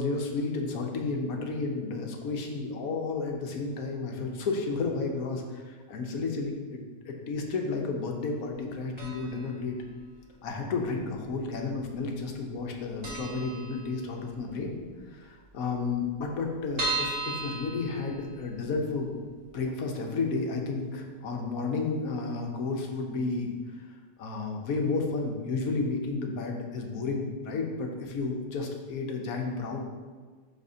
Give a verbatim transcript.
They were sweet and salty and buttery and uh, squishy all at the same time. I felt so sure of my gross and silly silly. It, it tasted like a birthday party crashed into a dinner plate. I had to drink a whole gallon of milk just to wash the strawberry noodle taste out of my brain. Um, but but uh, if, if I really had a dessert for breakfast every day, I think our morning uh, course would be uh, way more fun. Usually making the bed is boring, right? But if you just ate a giant brown